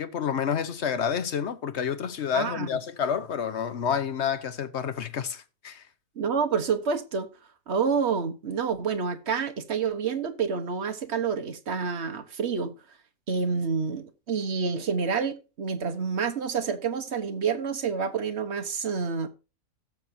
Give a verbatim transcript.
que por lo menos eso se agradece, ¿no? Porque hay otras ciudades donde Ah, hace calor, pero no, no hay nada que hacer para refrescarse. no, por supuesto. Oh, no, bueno, acá está lloviendo, pero no hace calor, está frío. Em, y en general, mientras más nos acerquemos al invierno, se va poniendo más, ah,